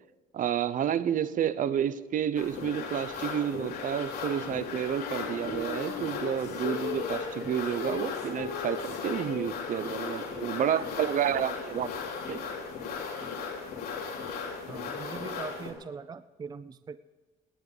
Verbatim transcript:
अ, हालाँकि जैसे अब इसके जो इसमें जो प्लास्टिक यूज़ होता है उसको रिसाइक्लेबल कर दिया गया है, तो जो दूध में जो प्लास्टिक यूज़ होगा वो बिना रिसाइकिल के नहीं यूज़ किया जाएगा। तो बड़ा अच्छा लगा यार आपसे बात करके। हाँ, मुझे भी काफ़ी अच्छा लगा। फिर हम उस पर